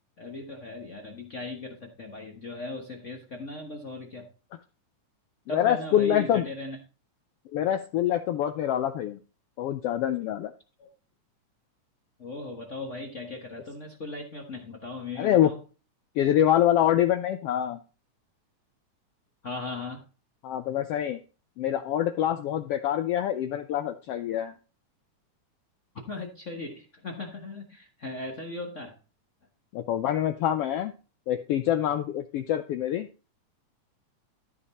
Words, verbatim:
अभी तो है यार, अभी क्या ही कर सकते हैं भाई, जो है उसे फेस करना है बस, और क्या। टफ मेरा है ना स्कूल भाई, लाइफ तो डटे रहना। मेरा स्कूल लाइफ तो बहुत निराला था यार, बहुत ज्यादा निराला। ओहो, बताओ भाई क्या क्या करा तुमने स्कूल लाइफ में अपने, बताओ हमें भी अरे वो बताओ। केजरीवाल वाला ऑड इवन नहीं था? हाँ हाँ हाँ। हाँ तो वैसा ही। मेरा ऑड क्लास बहुत बेकार गया है, इवन क्लास अच्छा गया है। अच्छा जी। ऐसा भी होता है। देखो वन में था मैं, तो एक टीचर नाम एक टीचर थी मेरी।